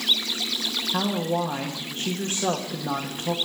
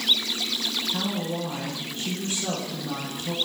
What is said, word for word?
How or why she herself could not have told.